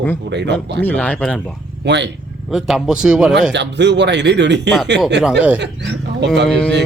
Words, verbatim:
ผู้ใดนอกบ้านมีหลายปานนั้นบ่ห่วยแล้วจำบ่ซื้อบ่ได้จำซื้อบ่ได้เดี๋ยวนี้ปาดโทษพี่น้องเอ้ยเอาครับ